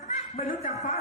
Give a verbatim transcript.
ไม่รู้จักฟ้า